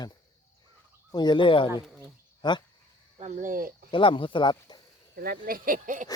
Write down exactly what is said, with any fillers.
พวกยาเล่นี่ฮะลำเล่กระลำพุสลัดสลัดเล่